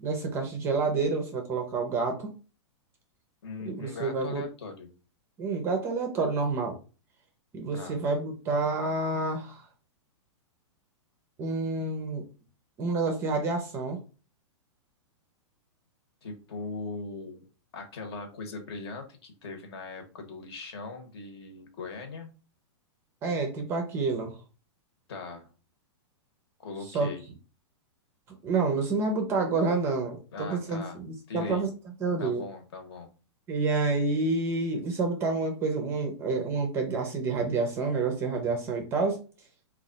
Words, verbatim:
Nessa caixa de geladeira você vai colocar o gato. Um, e você um gato vai aleatório. Um gato aleatório, normal. E você tá. vai botar um, um negócio de radiação. Tipo aquela coisa brilhante que teve na época do lixão de Goiânia. É, tipo aquilo. Tá. Só Coloquei. que. Não, você não vai botar agora, não. Tô Ah, pensando tá. só pra Tirei. você ter Tá teoria. bom, tá bom. E aí, você só botar uma coisa, um, é, um pedaço de radiação, um negócio de radiação e tal.